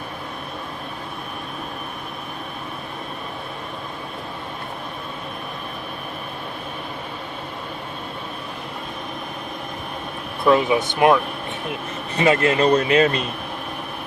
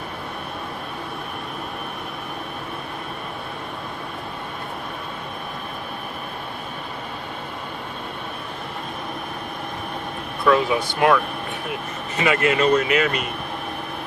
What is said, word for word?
Crows are smart. You're not getting nowhere near me.